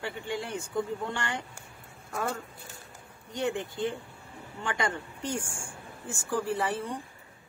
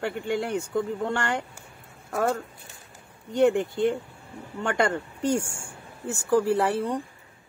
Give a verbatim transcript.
Packet ले लें, इसको भी भुना है। और ये देखिए मटर पीस, इसको भी लाई हूँ।